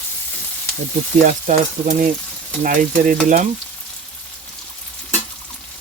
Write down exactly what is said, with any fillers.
একটু পেঁয়াজটা একটুখানি নাড়ি চেড়ে দিলাম।